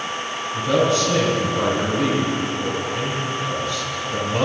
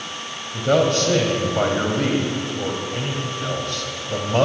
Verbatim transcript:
without sin by your leave or anything else. The